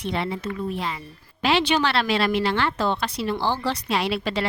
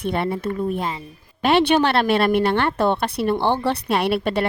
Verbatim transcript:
sira ng tuluyan. Medyo marami-rami na nga to kasi nung August nga ay nagpadala